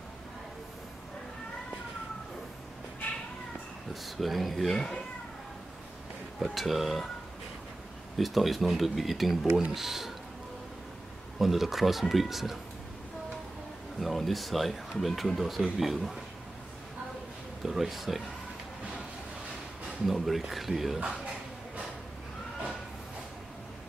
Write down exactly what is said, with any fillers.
the swelling here, but uh, this dog is known to be eating bones, one of the crossbreeds. Now on this side, the ventral dorsal view, the right side, not very clear.